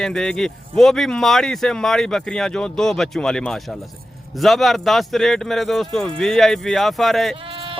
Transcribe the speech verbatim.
देगी, वो भी माड़ी से माड़ी बकरियां जो दो बच्चों वाली माशाल्लाह से जबरदस्त रेट मेरे दोस्तों, वीआईपी ऑफर है।